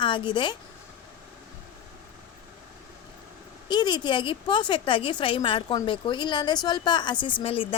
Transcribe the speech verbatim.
ಆಗಿದೆ. ಈ ರೀತಿಯಾಗಿ ಪರ್ಫೆಕ್ಟಾಗಿ ಫ್ರೈ ಮಾಡ್ಕೊಳ್ಬೇಕು, ಇಲ್ಲಾಂದರೆ ಸ್ವಲ್ಪ ಹಸಿ ಸ್ಮೆಲ್ ಇದ್ದ